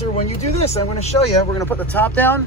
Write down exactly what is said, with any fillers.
When you do this, I'm going to show you, we're going to put the top down